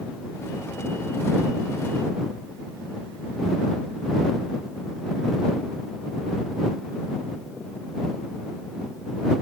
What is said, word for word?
(no speech)